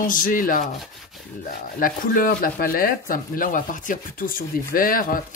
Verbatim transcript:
changer la, la, la couleur de la palette, mais là on va partir plutôt sur des verts.